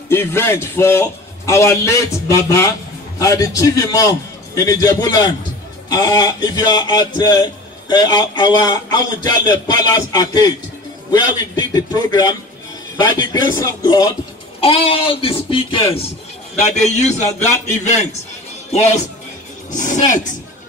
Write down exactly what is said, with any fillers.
event for our late Baba, uh, the chief imam in Ijebuland. Uh, if you are at uh, uh, our Awujale Palace Arcade, where we did the program, by the grace of God, all the speakers that they used at that event was set